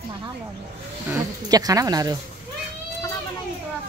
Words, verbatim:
महल है। क्या खाना बना रहे हो? खाना बनाएंगे तो